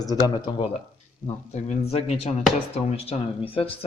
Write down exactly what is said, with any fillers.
dodamy tą wodę. No, tak więc zagniecione ciasto umieszczamy w miseczce.